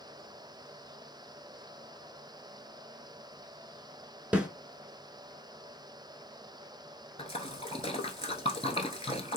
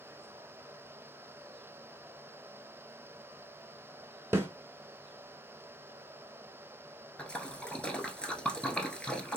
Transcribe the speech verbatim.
(no speech)